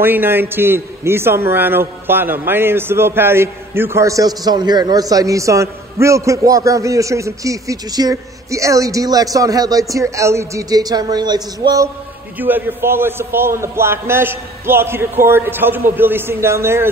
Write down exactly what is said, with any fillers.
twenty nineteen Nissan Murano Platinum. My name is Seville Patty, new car sales consultant here at Northside Nissan. Real quick walk around video to show you some key features here. The L E D Lexon headlights here, L E D daytime running lights as well. You do have your fog lights to follow in the black mesh, block heater cord, intelligent mobility sitting down there.